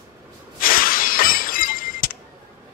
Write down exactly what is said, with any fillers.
(no speech)